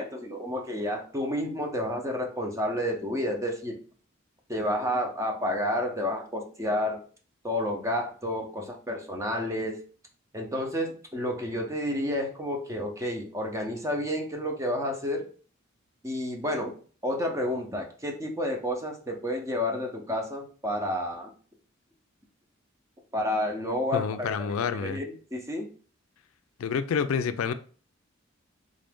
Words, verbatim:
sino como que ya tú mismo te vas a hacer responsable de tu vida, es decir, te vas a, a pagar, te vas a costear todos los gastos, cosas personales. Entonces, lo que yo te diría es como que, ok, organiza bien qué es lo que vas a hacer. Y bueno, otra pregunta, ¿qué tipo de cosas te puedes llevar de tu casa para, para el nuevo hogar Como para el para que quieres mudarme. vivir? Sí, sí. Yo creo que lo principal